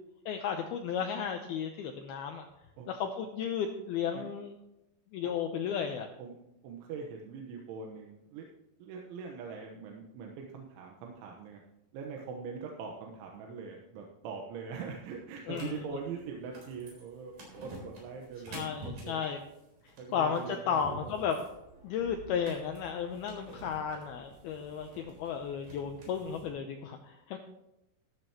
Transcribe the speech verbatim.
เอ๊ย เขาอาจจะพูดเนื้อแค่ ห้า นาที ที่เหลือเป็นน้ำอะ แล้ผม วเขาพูดยืดเลี้ยงผม วิดีโอผม ไปเรื่อยอะ ผม ผมเคยเห็นวิดีโอหนึ่ง เรื่อง เรื่อง เรื่องอะไร เหมือน เหมือนเป็นคำถามคำถามหนึ่งอะ แล้วในคอมเมนต์ก็ตอบคำถามนั้นเลยอะ แบบตอบเลย อะ แบอืบวิดีโอ ม ยี่สิบ นาที ผมก็อดกดไลค์ไปเลใย โอเค ช่ ๆ กว่ามันจะตอบมันก็แบบยืดไปอย่างงั้นน่ะ เออ มันน่ารำคาญอะ เออ บางทีผมก็แบบ เออ โยนปึ้งเข้าไปเลยดีกว่า ให้